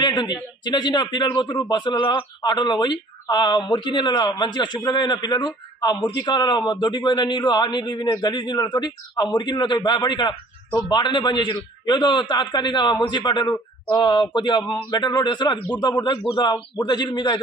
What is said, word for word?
ఉంది. చిన్న చిన్న పిల్లలు పోతున్నారు బస్సులలో ఆటోలో పోయి ఆ మురికి నీళ్ళలో మంచిగా శుభ్రమైన పిల్లలు ఆ మురికి కాలలో దొడ్డిపోయిన నీళ్ళు ఆ నీళ్ళు గలీజ్ నీళ్ళతో ఆ మురికి నీళ్ళతో భయపడి ఇక్కడ బాటనే బంద్ చేశారు. ఏదో తాత్కాలిక మున్సిపాలిటీలు కొద్దిగా మెటల్ రోడ్ వేస్తారు, అది బురద బురద బురద బురద జీలు మీద